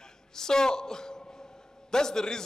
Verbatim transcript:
So that's the reason